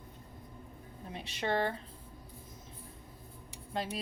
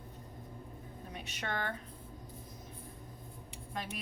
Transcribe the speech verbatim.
to make sure my